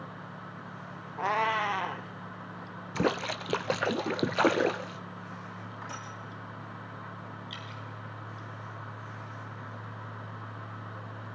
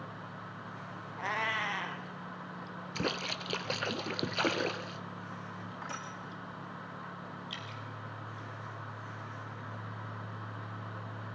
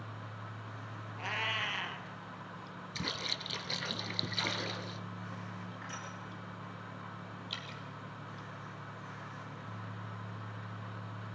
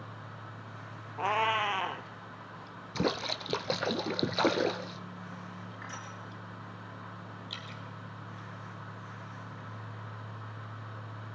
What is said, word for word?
(no speech)